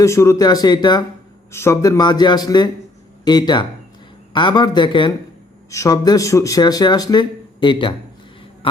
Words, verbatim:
শুরুতে আসে এটা, শব্দের মাঝে আসলে এইটা, আবার দেখেন শব্দের শেষে আসলে এইটা।